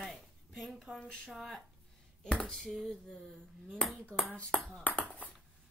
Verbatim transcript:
Right, ping pong shot into the mini glass cup.